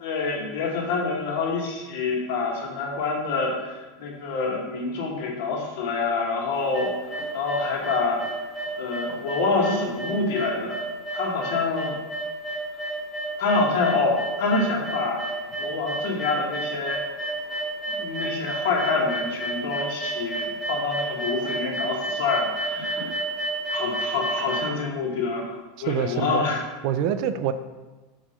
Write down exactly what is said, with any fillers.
对，你要跟他们，然后一起把陈塘关的那个民众给搞死了呀，然后，然后还把，呃，我忘了是什么目的来着，他好像，他好像哦，他是想把魔王镇压的那些那些坏蛋们全都一起放到那个炉子里面搞死算了，好好好像这个目的了，我有是的，是的，点忘了。我觉得这我